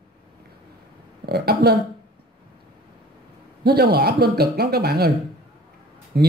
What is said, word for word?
Up lên, nói chung là up lên cực lắm các bạn ơi.